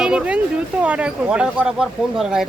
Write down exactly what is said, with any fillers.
নেবেন দ্রুত অর্ডার করবেন। অর্ডার করার পর ফোন ধরে না।